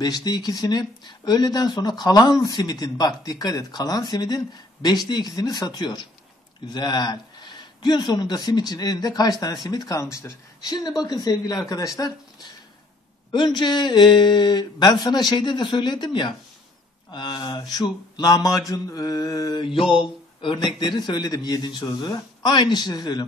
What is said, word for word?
beşte ikisini. Öğleden sonra kalan simidin, bak dikkat et, kalan simidin beşte ikisini satıyor. Güzel. Gün sonunda simitçinin elinde kaç tane simit kalmıştır? Şimdi bakın sevgili arkadaşlar. Önce e, ben sana şeyde de söyledim ya. E, şu lahmacun e, yol örnekleri söyledim yedinci soruda. Aynı şeyi söylüyorum.